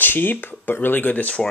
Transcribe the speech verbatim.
cheap, but really good this form.